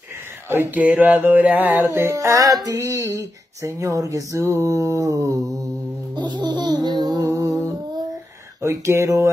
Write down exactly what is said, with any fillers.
Hoy quiero adorarte a ti, Señor Jesús. Hoy quiero